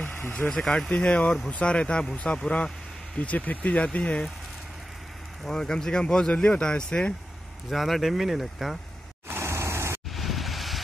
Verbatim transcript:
जैसे काटती है और भूसा रहता है, भूसा पूरा पीछे फेंकती जाती है और कम से कम बहुत जल्दी होता है, इससे ज़्यादा टाइम भी नहीं लगता।